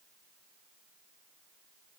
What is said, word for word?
(no speech)